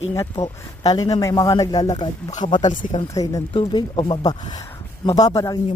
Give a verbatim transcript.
Ingat po, lalo na may mga naglalakad, baka matalsikan kayo ng tubig o maba, mababa ang inyong